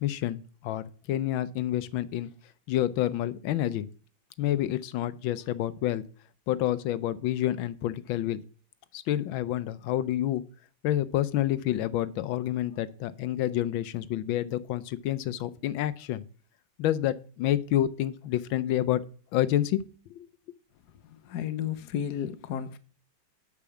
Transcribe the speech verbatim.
mission or Kenya's investment in geothermal energy. Maybe it's not just about wealth, but also about vision and political will. Still, I wonder how do you per- personally feel about the argument that the younger generations will bear the consequences of inaction? Does that make you think differently about urgency? I do feel conf-